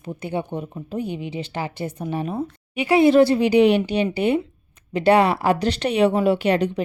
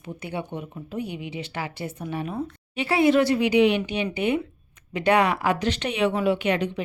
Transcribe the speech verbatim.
పూర్తిగా కోరుకుంటూ ఈ వీడియో స్టార్ట్ చేస్తున్నాను. ఇక ఈరోజు వీడియో ఏంటి అంటే, బిడ్డ అదృష్ట యోగంలోకి అడుగు